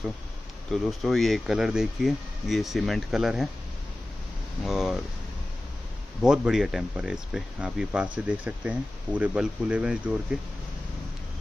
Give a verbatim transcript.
तो, तो दोस्तों ये कलर देखिए, ये सीमेंट कलर है और बहुत बढ़िया टेम्पर है इस पे। आप ये पास से देख सकते हैं, पूरे बल्ब खुले हुए हैं इस डोर के।